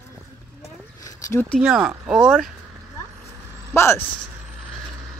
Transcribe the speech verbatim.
जूतियाँ और बस।